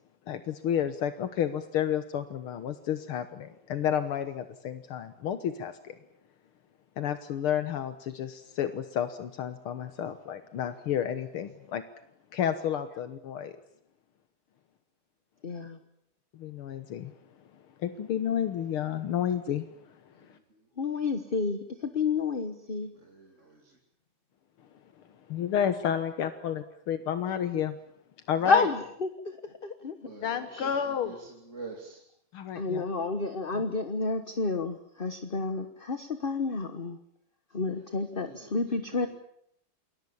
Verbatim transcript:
Like it's weird. It's like, okay, what's Darius talking about? What's this happening? And then I'm writing at the same time, multitasking. And I have to learn how to just sit with self sometimes by myself, like not hear anything, like cancel out the noise. Yeah, it could be noisy. It could be noisy, y'all. Noisy. Noisy. It could be noisy. You guys sound like y'all falling asleep. I'm out of here. All right. Time go. All right, I yeah. know. I'm getting. I'm getting there too. Hushabye, Hushabye Mountain. I'm gonna take that sleepy trip